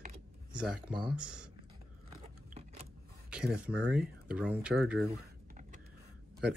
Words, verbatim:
Zach Moss. Kenneth Murray, the wrong Charger. Got